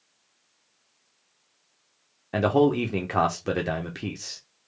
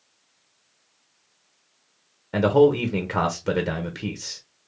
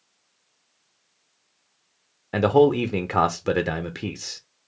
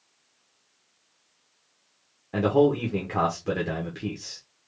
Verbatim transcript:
And the whole evening cost but a dime apiece.